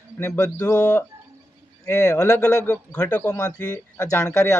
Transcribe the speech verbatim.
અને બધું એ અલગ અલગ ઘટકોમાંથી આ જાણકારી